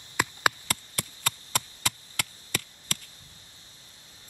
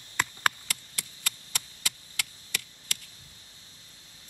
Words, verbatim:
(no speech)